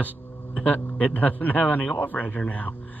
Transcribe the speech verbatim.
It doesn't have any oil pressure now.